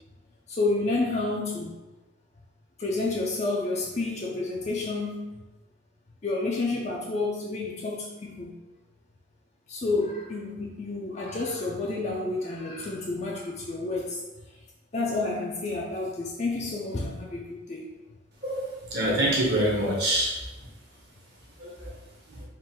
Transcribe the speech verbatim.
So you learn how to present yourself, your speech, your presentation, your relationship at work, the way you talk to people. So you you adjust your body language and your tone to match with your words. That's all I can say about this. Thank you so much and have a good day. Yeah, thank you very much.